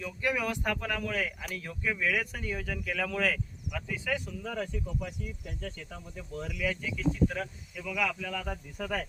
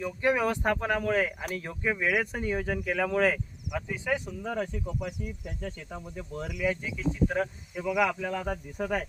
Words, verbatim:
योग्य व्यवस्थापनामुळे आणि योग्य वेळेचं नियोजन केल्यामुळे अतिशय सुंदर अशी कपाशी त्यांच्या शेतामध्ये बहरली आहे, जे की चित्र हे बघा आपल्याला आता दिसत आहे।